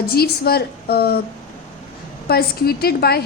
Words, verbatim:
Jeeves were uh, persecuted by